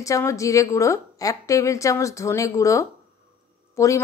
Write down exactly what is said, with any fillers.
চামচ জিরে গুঁড়ো, এক টেবিল চামচ ধনে গুঁড়ো, পরিমাণ